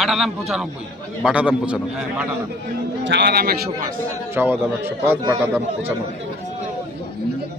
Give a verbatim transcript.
বাটা দাম পঁচানব্বই। বাটা দাম পঁচানব্বই। হ্যাঁ বাটা দাম। চাওয়া দাম একশো পাঁচ। চাওয়া দাম একশো পাঁচ, বাটা দাম পঁচানব্বই।